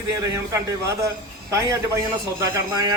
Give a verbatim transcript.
ਦੇ ਰਹੇ ਹੁਣ ਘੰਟੇ ਬਾਅਦ ਤਾਂ ਹੀ ਅੱਜ ਬਾਈਆਂ ਨਾਲ ਸੌਦਾ ਕਰਨ ਆਏ ਆ।